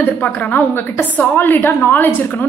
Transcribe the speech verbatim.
எதிர்பார்க்கறானா உங்ககிட்ட சாலிடா நாலேஜ் இருக்கணும்